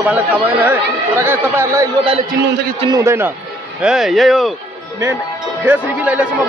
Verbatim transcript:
मलाई थाहा भएन है तर गाइस तपाईहरुलाई यो दाइले चिन्नुहुन्छ कि चिन्नु हुँदैन ए यही हो मेन फेस रिभिल अहिलेसम्म